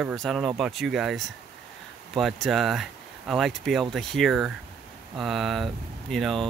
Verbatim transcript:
I don't know about you guys, but uh, I like to be able to hear, uh, you know,